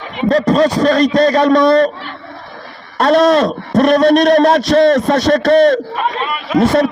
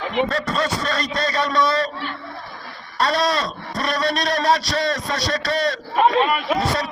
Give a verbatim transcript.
de prospérité également. Alors, pour revenir au match, sachez que nous sommes